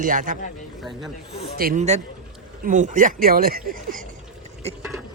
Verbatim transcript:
อย่าครับกินแต่หมูอย่างเดียวเลย